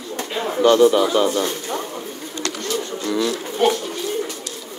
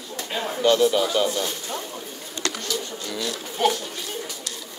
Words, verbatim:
Да, да, да, да, да. Угу.